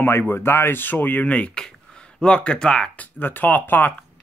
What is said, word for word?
Oh my word, that is so unique. Look at that. The top part